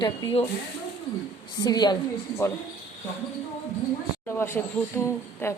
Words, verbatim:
একটা প্রিয় সিরিয়াল বলো, ভালোবাসে ভুতু।